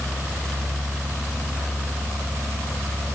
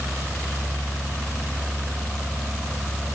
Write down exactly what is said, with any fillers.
(no speech)